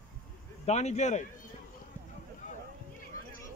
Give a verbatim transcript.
Dani, gledaj.